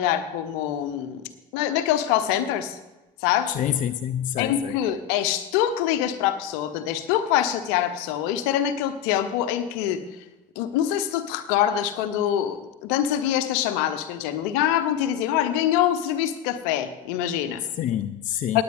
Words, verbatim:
trabalhar como na, naqueles call centers, sabes? Sim, sim, sim. Sei, em sei. que és tu que ligas para a pessoa, portanto, és tu que vais chatear a pessoa. Isto era naquele tempo em que, não sei se tu te recordas, quando antes havia estas chamadas, que ligavam-te e diziam, olha, ganhou um serviço de café, imagina. Sim, sim.